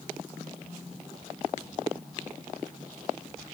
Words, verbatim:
(no speech)